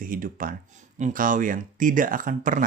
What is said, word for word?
kehidupan. Engkau yang tidak akan pernah